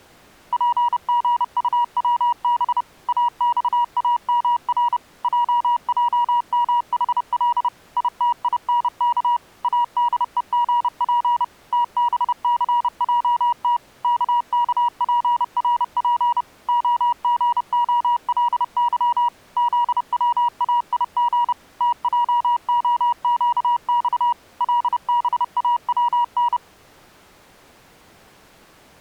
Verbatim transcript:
(no speech)